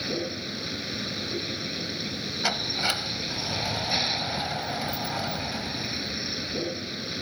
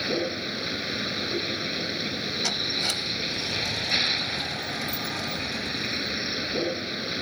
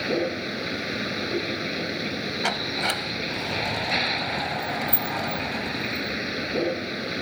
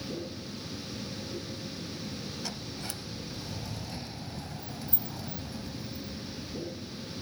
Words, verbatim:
(no speech)